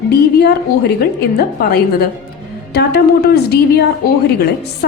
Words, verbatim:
D V R ഓഹരികൾ എന്ന് പറയുന്നത്. Tata Motors D V R ഓഹരികളെ